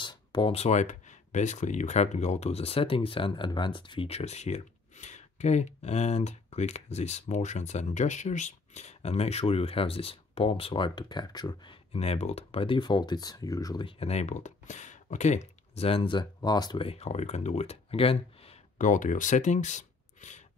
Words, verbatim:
palm swipe, basically you have to go to the settings and advanced features here. Okay, and click these motions and gestures and make sure you have this palm swipe to capture enabled. By default it's usually enabled. Okay, then the last way how you can do it. Again, go to your settings